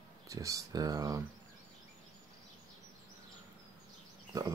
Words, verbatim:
just the, the